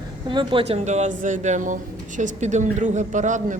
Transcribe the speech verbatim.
Ми потім до вас зайдемо. Зараз підемо в друге парадне,